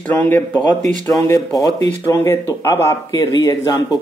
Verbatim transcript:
Strong है, बहुत ही strong है, बहुत ही स्ट्रांग है। तो अब आपके री एग्जाम को